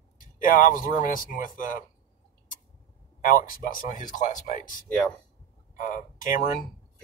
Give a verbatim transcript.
Yeah, I was reminiscing with uh, Alex about some of his classmates. Yeah. Uh, Cameron.